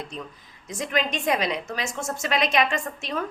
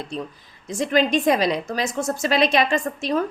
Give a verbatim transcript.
देती हूँ। जैसे ट्वेंटी सेवन है तो मैं इसको सबसे पहले क्या कर सकती हूँ,